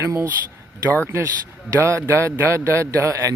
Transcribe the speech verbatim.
animals, darkness, duh, duh, duh, duh, duh, and